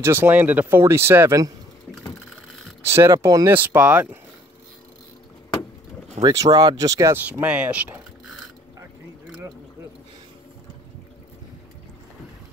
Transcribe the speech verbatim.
Just landed a forty-seven. Set up on this spot. Rick's rod just got smashed. I can't do nothing with this one.